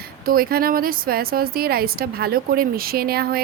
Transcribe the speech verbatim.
তো এখানে আমাদের সয়া সস দিয়ে রাইসটা ভালো করে মিশিয়ে নেওয়া হয়ে